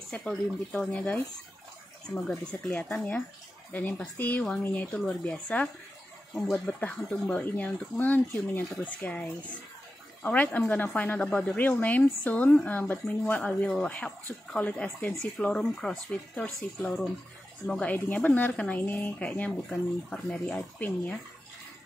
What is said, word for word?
Sepel Bintolnya guys, semoga bisa kelihatan ya. Dan yang pasti wanginya itu luar biasa, membuat betah untuk membawainya, untuk menciuminya terus guys. Alright, I'm gonna find out about the real name soon, um, but meanwhile I will help to call it as Densiflorum cross with Terciflorum. Semoga I D-nya benar, karena ini kayaknya bukan Parmeria Pink ya.